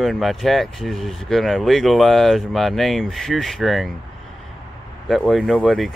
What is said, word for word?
And my taxes is going to legalize my name Shoestring. That way nobody